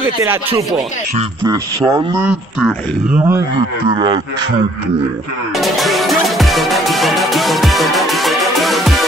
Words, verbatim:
que te la chupo. Si te sale, te juro que te la chupo.